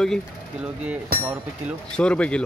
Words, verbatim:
kilo की सौ रुपये किलो सौ रुपये किलो